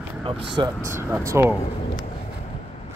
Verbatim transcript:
upset at all.